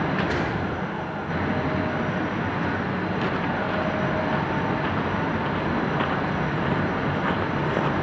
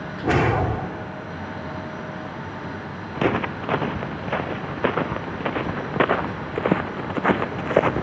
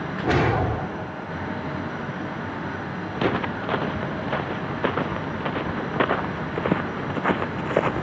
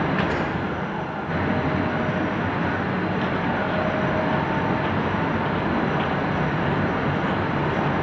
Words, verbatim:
(no speech)